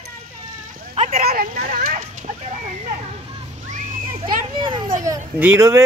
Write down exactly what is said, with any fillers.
zero पे